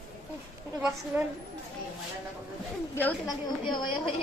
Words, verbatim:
वाचलं घेऊ तिला घेऊ